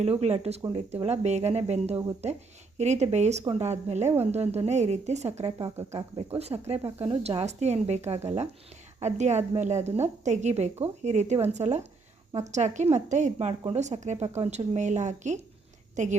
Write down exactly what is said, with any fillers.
ತೆಳುಗೆ ಲಟ್ಟಿಸ್ಕೊಂಡಿರ್ತೀವಲ್ಲ ಬೇಗನೆ ಬೆಂದೋಗುತ್ತೆ. ಈ ರೀತಿ ಬೇಯಿಸ್ಕೊಂಡಾದಮೇಲೆ ಒಂದೊಂದನ್ನೇ ಈ ರೀತಿ ಸಕ್ಕರೆ ಪಾಕಕ್ಕೆ ಹಾಕಬೇಕು. ಸಕ್ಕರೆ ಪಾಕನೂ ಜಾಸ್ತಿ ಏನು ಬೇಕಾಗಲ್ಲ. ಅದ್ದಿ ಆದಮೇಲೆ ಅದನ್ನು ತೆಗಿಬೇಕು. ಈ ರೀತಿ ಒಂದು ಸಲ ಮಗ್ಚಾಕಿ ಮತ್ತೆ ಇದು ಮಾಡಿಕೊಂಡು ಸಕ್ಕರೆ ಪಾಕ ಒಂಚೂರು ಮೇಲೆ ಹಾಕಿ ತೆಗಿ